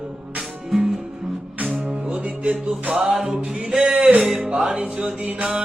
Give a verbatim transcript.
নদীতে তুফান উঠিলে পানি যদি না